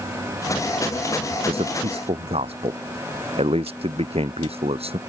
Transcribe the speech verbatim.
is a peaceful gospel. At least it became peaceful as